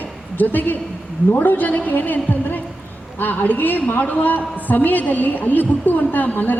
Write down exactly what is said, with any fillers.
ಜೊತೆಗೆ ನೋಡೋ ಜನಕ್ಕೆ ಏನೇ ಅಂತಂದರೆ ಆ ಅಡುಗೆ ಮಾಡುವ ಸಮಯದಲ್ಲಿ ಅಲ್ಲಿ ಹುಟ್ಟುವಂತಹ ಮನರ